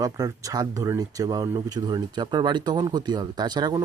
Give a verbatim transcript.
আপনার ছাদ ধরে নিচ্ছে বা অন্য কিছু ধরে নিচ্ছে, আপনার বাড়ির তখন ক্ষতি হবে, তাছাড়া কোনো